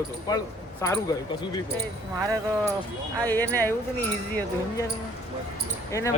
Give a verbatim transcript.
પણ સારું ગયું કશું બી મારે તો આ એને આવ્યું હતું ને ઈઝી હતું સમજ્યા તમે એને